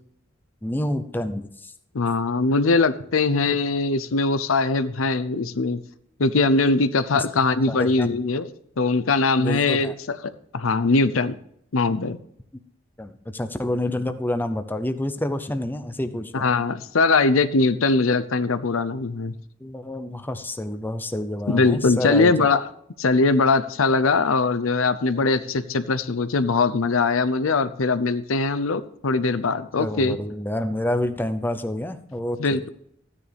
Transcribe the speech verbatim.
Newton. हाँ, मुझे लगते हैं इसमें वो साहेब हैं इसमें, क्योंकि हमने उनकी कथा कहानी पढ़ी साहब। हुई है। तो उनका नाम है बिल्कुल। स- हाँ, न्यूटन महोदय। अच्छा चलो, न्यूटन का पूरा नाम बताओ। ये क्विज का क्वेश्चन नहीं है, ऐसे ही पूछ रहा हूँ। हाँ, सर आइजैक न्यूटन मुझे लगता है इनका पूरा नाम है। बहुत सही, बहुत सही जवाब है, बिल्कुल। सर चलिए बड़ा आइजैक। चलिए बड़ा अच्छा लगा, और जो है आपने बड़े अच्छे अच्छे प्रश्न पूछे, बहुत मजा आया मुझे। और फिर अब मिलते हैं हम लोग थोड़ी देर बाद। चलो ओके। बढ़िया यार, मेरा भी टाइम पास हो गया। ओके। बिल्कुल।